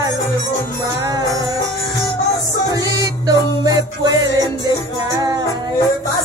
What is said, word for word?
algo más, o solito me pueden dejar.